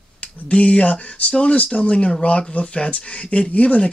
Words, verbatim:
The uh, stone is stumbling in a rock of offense. It even